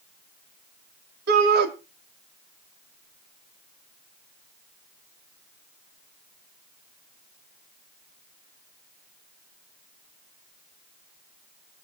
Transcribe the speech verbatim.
Philip!